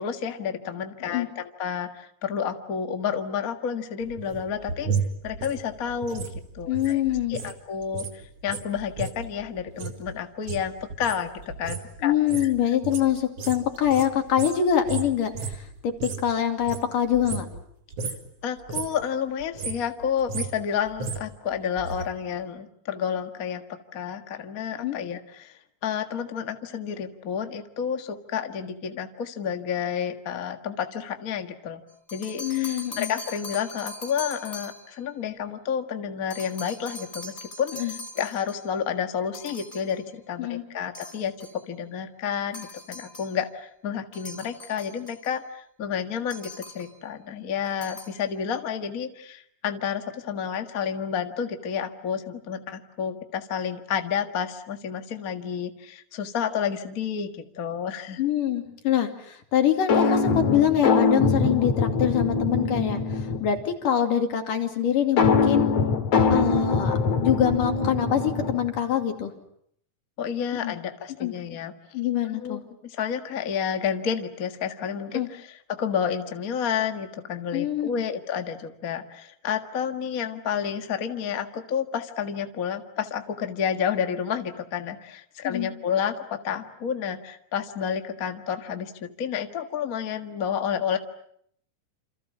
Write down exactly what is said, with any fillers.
Tulus ya dari temen kan, Mhm. tanpa perlu aku umbar-umbar, "Oh, aku lagi sedih nih, bla bla bla," tapi mereka bisa tahu gitu. Nah, itu sih Mmm. aku yang aku bahagiakan ya dari teman-teman aku yang peka lah gitu kan, peka. Mmm, berarti termasuk yang peka ya. Kakaknya juga ini nggak, tipikal yang kayak peka juga nggak? Aku, eee, lumayan sih, aku bisa bilang aku adalah orang yang tergolong ke yang peka, karena apa Mhm. ya, eee, teman-teman aku sendiri pun itu suka jadiin aku sebagai, eee, tempat curhatnya gitu loh. Jadi Mmm, mereka mhm. sering bilang ke aku, "Wah, eee, seneng deh kamu tuh pendengar yang baik lah," gitu. Meskipun Mhm. nggak harus selalu ada solusi gitu ya dari cerita mereka, Mhm. tapi ya cukup didengarkan gitu kan, aku nggak menghakimi mereka, jadi mereka lumayan nyaman gitu cerita. Nah ya bisa dibilang lah ya, jadi antara satu sama lain saling membantu gitu ya, aku sama teman aku, kita saling ada pas masing-masing lagi susah atau lagi sedih gitu. Mmm. Nah, tadi kan Kakak sempat bilang ya kadang sering ditraktir sama temen kan ya. Berarti kalau dari Kakaknya sendiri nih mungkin, eee, juga melakukan apa sih ke teman Kakak gitu? Oh iya, Mhm, ada mhm. pastinya ya. Gimana Mmm, tuh? misalnya kayak ya gantian gitu ya, sekali-sekali mungkin Mhm. aku bawain cemilan gitu kan, beliin kue, Mmm. itu ada juga. Atau nih yang paling sering ya, aku tuh pas sekalinya pulang, pas aku kerja jauh dari rumah gitu kan, nah sekalinya Mhm. pulang ke kota aku, nah pas balik ke kantor habis cuti, nah itu aku lumayan bawa oleh-oleh